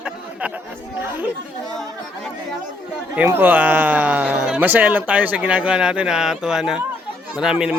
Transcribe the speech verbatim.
Yun po, uh, masaya lang tayo sa ginagawa natin. Nakakatuwa na marami